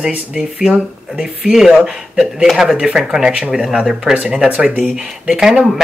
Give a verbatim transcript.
They, they feel they feel that they have a different connection with another person, and that's why they they kind of